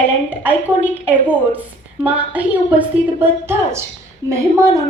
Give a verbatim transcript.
talent iconic એવોર્ડ્સમાં અહીં ઉપસ્થિત બધા જ મહેમાનોનો